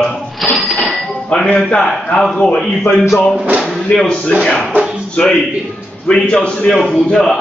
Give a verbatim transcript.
完那个带，然后给我一分钟六十秒，所以 V 就是六伏特。